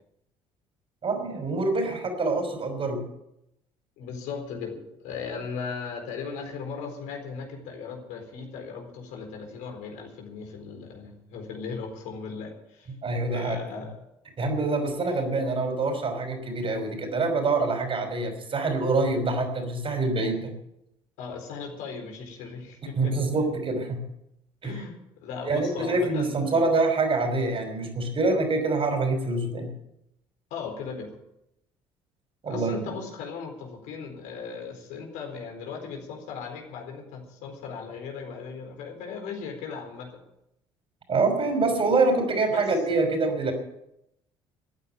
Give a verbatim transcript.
اه يعني مربحة حتى لو عاوز تأجره. بالظبط كده. يعني أنا تقريبا آخر مرة سمعت هناك التأجيرات ب- في تأجيرات بتوصل لتلاتين وأربعين ألف جنيه في ال- في الليلة، أقسم بالله. ايوه ف دي حقيقة. يا عم ده بس انا غلبان، انا ما بدورش على حاجات كبيرة قوي دي كده، انا بدور على حاجة عادية في الساحل القريب ده حتى، مش الساحل البعيد ده. اه الساحل الطيب مش الشرير. بالظبط كده. لا يعني بص انت هو شايف ان عامة. السمسارة ده حاجة عادية يعني مش مشكلة، انا كده كده هعرف اجيب فلوسه تاني. اه كده كده. اصل والله. انت بص خلينا متفقين، آه، بس انت يعني دلوقتي بيتسمسر عليك، بعدين انت هتتسمسر على غيرك بعد غيرك، ف- فهي ماشيه كده عامه. اه فاهم، بس والله انا كنت جايب حاجة بس ليا كده ولله.